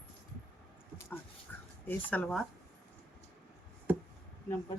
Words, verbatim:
ਇਹ ਸਲਵਾਰ ਨੰਬਰ